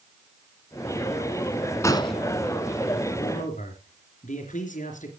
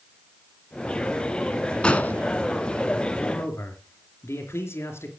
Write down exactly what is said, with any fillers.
Moreover, the ecclesiastic